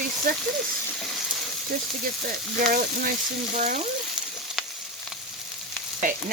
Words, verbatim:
three seconds just to get that garlic nice and brown. Okay,